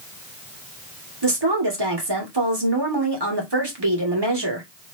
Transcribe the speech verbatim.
The strongest accent falls normally on the first beat in the measure.